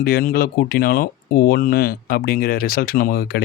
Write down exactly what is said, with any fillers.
ரெண்டு எண்களை கூட்டினாலும் ஒன்று அப்படிங்கிற ரிசல்ட் நமக்கு கிடைக்கும்.